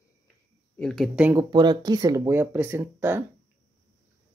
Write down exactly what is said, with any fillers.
El que tengo por aquí se lo voy a presentar.